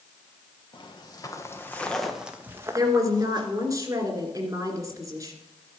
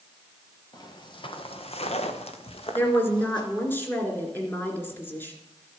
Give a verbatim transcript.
There was not one shred of it in my disposition.